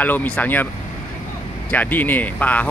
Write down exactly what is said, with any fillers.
Kalau misalnya jadi nih Pak Ahok